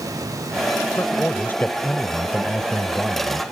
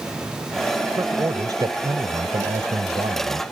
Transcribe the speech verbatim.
Click Order to get twenty-one from Ashland Valley.